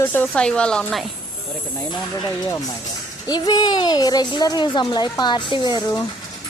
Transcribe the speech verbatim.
Two five అలా ఉన్నాయి. Nine hundred అయ్యే ఉన్నాయి. ఇవి రెగ్యులర్ యూజ్ అమ్మాయి, పార్టీ వేరు.